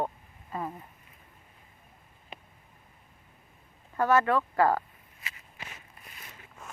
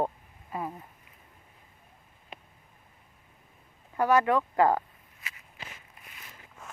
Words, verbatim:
อ่าถ้าว่ารกก็